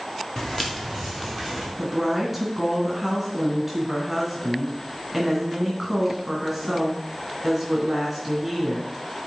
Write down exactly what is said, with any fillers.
The bride took gold house linen to her husband, and as many clothes for herself as would last a year.